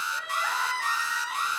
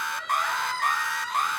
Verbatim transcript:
(no speech)